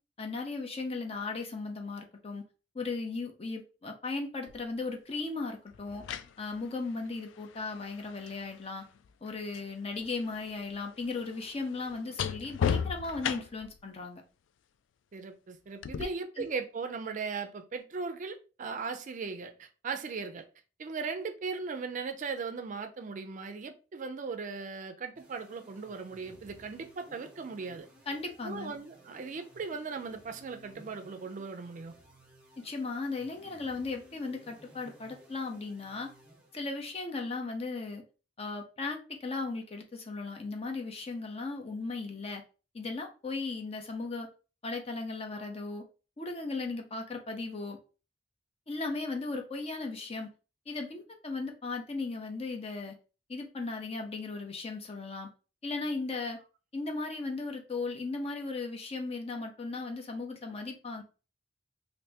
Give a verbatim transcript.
அ நெறைய விஷயங்கள் இந்த ஆடை சம்மந்தமா இருக்கட்டும், ஒரு யு இப் பயன்படுத்துற வந்து ஒரு கிரீமா இருக்கட்டும், அ முகம் வந்து இது போட்டா பயங்கர வெள்ளையாயிடலாம். ஒரு நடிகை மாரி ஆயிடலாம். அப்படிங்கிற ஒரு விஷயம்லாம் வந்து சொல்லி பயங்கரமா வந்து இன்ஃப்ளூயன்ஸ் பண்றாங்க. சிறப்பு, சிறப்பு. இது எனக்கு எப்படிங்க இப்போ நம்முடைய இப்ப பெற்றோர்கள், அ ஆசிரியைகள் ஆசிரியர்கள். இவங்க ரெண்டு பேரும் நம்ம நெனச்சா இத வந்து மாத்த முடியுமா? இது எப்படி வந்து ஒரு கட்டுப்பாடுக்குள்ள கொண்டு வர முடியும்? இது கண்டிப்பா தவிர்க்க முடியாது. ஆனா கண்டிப்பாங்க. வந்து இது எப்படி வந்து நம்ம இந்த பசங்கள கட்டுப்பாடுக்குள்ள கொண்டு வர முடியும்? நிச்சயமா அந்த இளைஞர்கள வந்து எப்படி வந்து கட்டுப்பாடு படுத்தலாம் அப்படின்னா, சில விஷயங்கள்லாம் வந்து அ பிராக்டிகலா அவங்களுக்கு எடுத்து சொல்லலாம். இந்த மாரி விஷயங்கள்லாம் உண்மை இல்ல. இதெல்லாம் போய் இந்த சமூக வலைத்தளங்கள்ல வரதோ, ஊடகங்கள்ல நீங்க பார்க்குற பதிவோ எல்லாமே வந்து ஒரு பொய்யான விஷயம். இத பின்பத்த வந்து பார்த்து நீங்க வந்து இத இது பண்ணாதீங்க அப்படிங்கிற ஒரு விஷயம் சொல்லலாம். இல்லன்னா இந்த இந்த மாரி வந்து ஒரு தோல், இந்த மாரி ஒரு விஷயம் இருந்தா மட்டும் தான் வந்து சமூகத்தில மதிப்பாங்க.